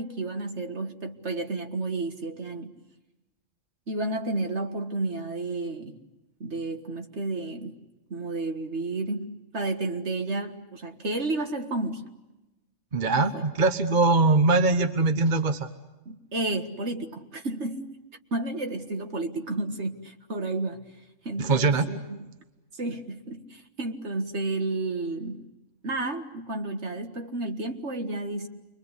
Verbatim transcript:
que iban a hacer los, pues ya tenía como diecisiete años, iban a tener la oportunidad de, de ¿cómo es que? De, como de vivir, o sea, de, ten- de ella, o sea, que él iba a ser famosa. Eso fue. Ya, clásico manager prometiendo cosas. Es político. Manager de estilo político, sí, por ahí va. Y funciona. Entonces, sí. Entonces, él- nada, cuando ya después con el tiempo ella dice